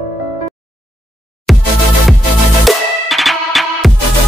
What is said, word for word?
(no speech)